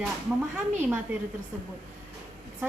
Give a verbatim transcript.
memahami materi tersebut.